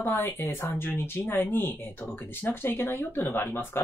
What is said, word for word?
場合、さんじゅうにち以内に届け出しなくちゃいけないよというのがありますか